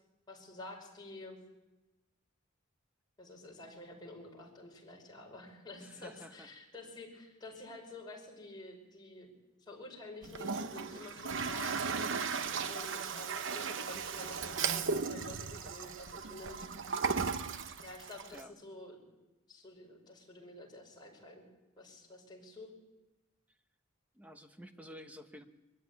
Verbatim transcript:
was du sagst, die, also sag ich mal, ich habe ihn umgebracht, dann vielleicht ja, aber das, das, dass sie, dass sie halt so, weißt du, die, die verurteilen nicht nur ja, ich glaube, das ja. sind so, so die, das würde mir als erstes einfallen. Was, was denkst du? Also für mich persönlich ist auf jeden,